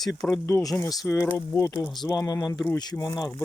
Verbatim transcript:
продовжимо свою роботу. З вами мандруючий монах.